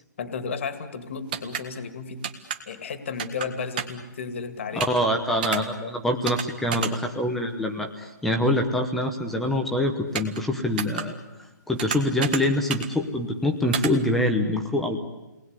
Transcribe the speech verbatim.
فأنت ما تبقاش عارف وأنت بتنط، أنت ممكن مثلًا يكون في آآ حتّة من الجبل بارزة وتيجي تنزل أنت عليها. اه انا انا أنا برضه نفس الكلام، انا بخاف قوي من لما، يعني هقول لك، تعرف ان انا مثلا زمان وانا صغير كنت لما بشوف ال... كنت بشوف فيديوهات اللي هي الناس اللي بتفوق بتنط من فوق الجبال من فوق، او